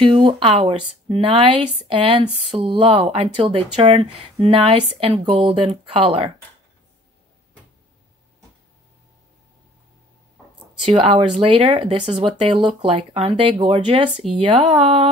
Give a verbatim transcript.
two hours, nice and slow until they turn nice and golden color. Two hours later, this is what they look like. Aren't they gorgeous? Yeah.